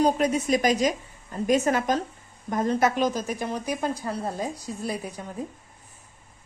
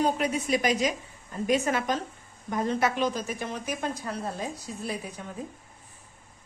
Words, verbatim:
मोकळे दिसले पाहिजे आणि बेसन आपण भाजून टाकलं होतं त्याच्यामुळे ते पण छान झालंय, शिजलंय त्याच्यामध्ये.